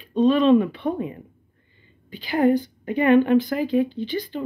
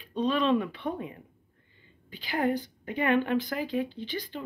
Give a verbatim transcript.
little Napoleon. Because, again, I'm psychic, you just don't